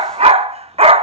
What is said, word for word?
(no speech)